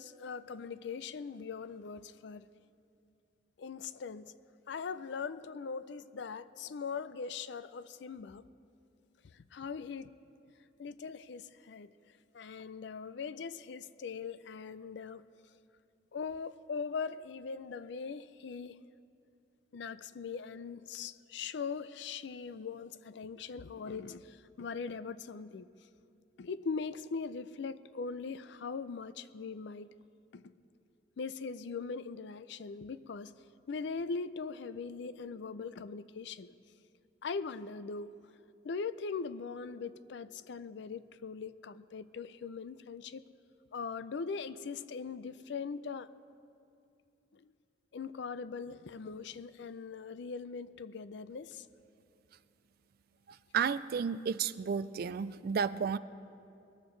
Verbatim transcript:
uh, communication beyond words. For instance, I have learned to notice that small gesture of Simba, how he little his head and uh, wages his tail, and uh, o- over even the way he nugs me and s- show she wants attention or it's worried about something. It makes me reflect only how much we might miss his human interaction because we rarely too heavily and verbal communication. I wonder though, do you think the bond with pets can very truly compare to human friendship, or do they exist in different uh, incorrigible emotion and uh, realm togetherness? I think it's both, you know. The bond